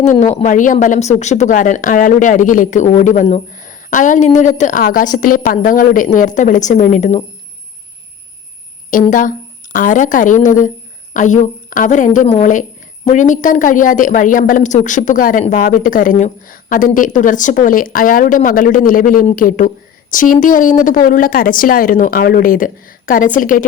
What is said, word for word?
നിന്നോ വഴിയമ്പലം സൂക്ഷിപ്പുകാരൻ അയാളുടെ അരികിലേക്ക് ഓടി വന്നു. അയാൾ നിന്നിടത്ത് ആകാശത്തിലെ പന്തങ്ങളുടെ നേർത്ത വെളിച്ചം വീണിരുന്നു. എന്താ? ആരാ കരയുന്നത്? അയ്യോ, അവരെന്റെ മോളെ. മുഴുമിക്കാൻ കഴിയാതെ വഴിയമ്പലം സൂക്ഷിപ്പുകാരൻ വാവിട്ട് കരഞ്ഞു. അതിന്റെ തുടർച്ച പോലെ അയാളുടെ മകളുടെ നിലവിളിയും കേട്ടു. ചീന്തി എറിയുന്നത് പോലുള്ള കരച്ചിലായിരുന്നു അവളുടേത്. കരച്ചിൽ കേട്ട്